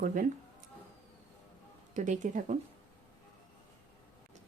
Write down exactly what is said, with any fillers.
করবেন। তো দেখতে থাকুন।